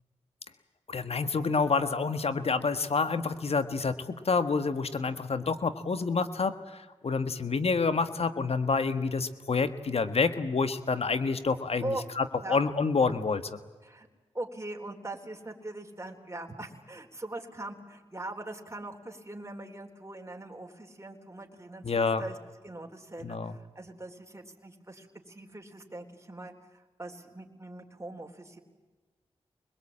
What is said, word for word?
Oder nein, so genau war das auch nicht, aber der aber es war einfach dieser dieser Druck da, wo sie wo ich dann einfach dann doch mal Pause gemacht habe oder 'n bisschen weniger gemacht habe und dann war irgendwie das Projekt wieder weg, wo ich dann eigentlich doch Oh, eigentlich grad noch ja. on onboarden wollte. Okay, und das ist natürlich dann ja, so was kann ja, aber das kann auch passieren, wenn man irgendwo in einem Office irgendwo mal drinnen sitzt, da ist Ja, das genau dasselbe. genau. Also, das ist jetzt nicht was Spezifisches, denke ich mal, was mit mi mit Homeoffice